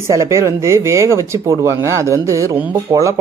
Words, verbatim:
சில பேர் வந்து வேக வச்சு போடுவாங்க. அது வந்து ரொம்ப கொல